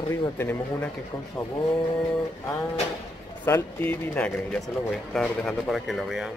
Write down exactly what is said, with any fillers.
Arriba tenemos una que es con sabor a sal y vinagre. Ya se los voy a estar dejando para que lo vean